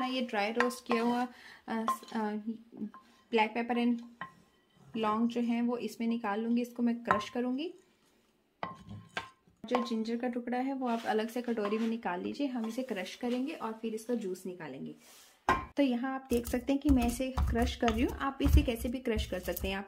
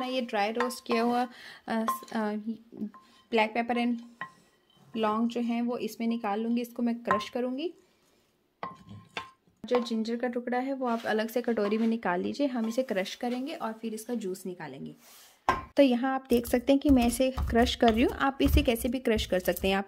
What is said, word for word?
ये dry roast किया हुआ ब्लैक पेपर एंड लौंग जो है वो इसमें निकाल लूँगी। इसको मैं क्रश करूँगी। जो जिंजर का टुकड़ा है वो आप अलग से कटोरी में निकाल लीजिए। हम इसे क्रश करेंगे और फिर इसका जूस निकालेंगे। तो यहाँ आप देख सकते हैं कि मैं इसे क्रश कर रही हूँ। आप इसे कैसे भी क्रश कर सकते हैं। आप